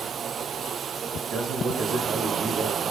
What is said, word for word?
It doesn't look as if I would do that.